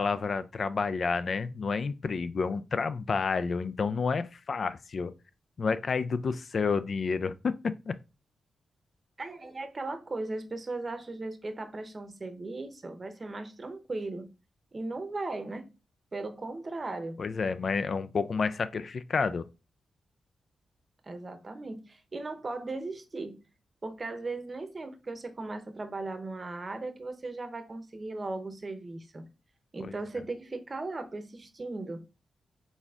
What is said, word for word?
palavra trabalhar, né? Não é emprego, é um trabalho. Então não é fácil. Não é caído do céu o dinheiro. É, e é aquela coisa, as pessoas acham às vezes que está prestando serviço vai ser mais tranquilo. E não vai, né? Pelo contrário. Pois é, mas é um pouco mais sacrificado. Exatamente. E não pode desistir, porque às vezes nem sempre que você começa a trabalhar numa área que você já vai conseguir logo o serviço. Pois Então você é. tem que ficar lá persistindo.